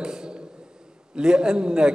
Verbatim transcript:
لأنك